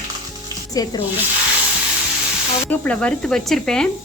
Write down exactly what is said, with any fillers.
சேர்த்துருவோங்க. கருவேப்பிலை வறுத்து வச்சுருப்பேன்.